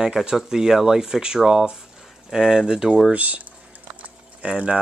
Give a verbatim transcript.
I took the uh, light fixture off and the doors, and uh,